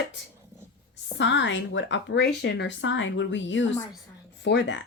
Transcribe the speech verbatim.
What sign, what operation or sign would we use for that?